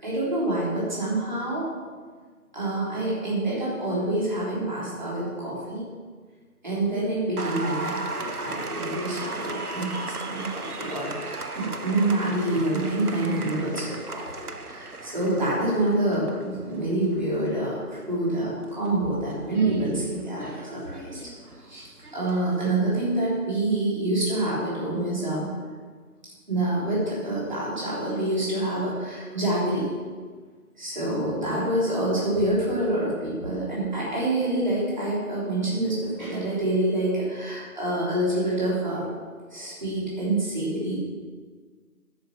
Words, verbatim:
I don't know why, but somehow uh, I ended up always having pasta with coffee, and then it became my life. Like I just started eating pasta and coffee, or Maggi, or any kind of noodles with coffee. So that is one of the very weird uh, food uh, combo that many people see they are surprised. Uh, another thing that we used to have at home is uh, the, with uh, dal chawal, we used to have a jaggery. So that was also weird for a lot of people, and I, I really like. I uh, mentioned this before that I really like uh, a little bit of uh, sweet and savory